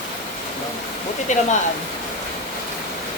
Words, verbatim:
Buti tinamaan.